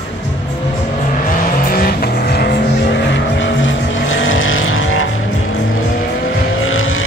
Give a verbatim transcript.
(no speech)